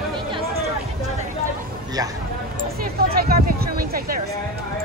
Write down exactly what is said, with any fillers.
Yeah. Let's see if they'll take our picture and we take theirs.